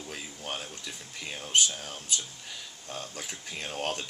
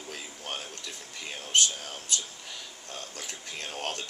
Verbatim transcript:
the way you want it with different piano sounds and uh, electric piano, all the